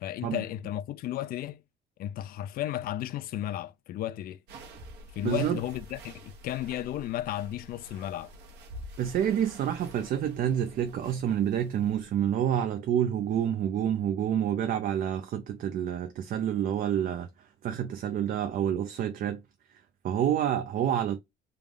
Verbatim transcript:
فانت طب انت المفروض في الوقت ده انت حرفيا ما تعديش نص الملعب في الوقت ده. في الوقت اللي بالظبط. هو بتدخل الكام دقيقه دول ما تعديش نص الملعب. بس هي دي الصراحة فلسفة هانز فليك أصلا من بداية الموسم، اللي هو على طول هجوم هجوم هجوم، وهو بيلعب على خطة التسلل اللي هو ال- فخ التسلل ده أو الأوفسايد تراب. فهو هو على